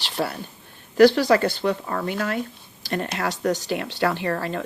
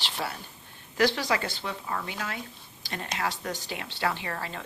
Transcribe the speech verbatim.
It's fun. This was like a Swift Army knife, and it has the stamps down here. I know